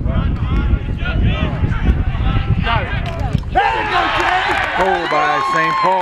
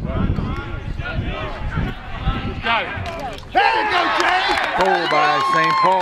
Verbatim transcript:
Goal by Saint Paul.